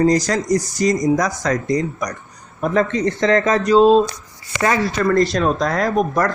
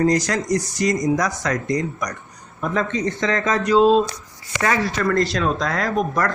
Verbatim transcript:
determination is seen in the certain birth, मतलब कि इस तरह का जो सेक्स डिटर्मिनेशन होता है वो बर्थ